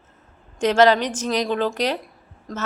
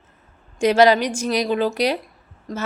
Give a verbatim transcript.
তো এবার আমি ঝিঙেগুলোকে